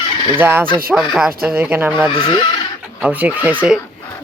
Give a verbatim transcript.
যা আছে সব ঘাসটা যেখানে আমরা দিছি অবশ্যই খেয়েছে।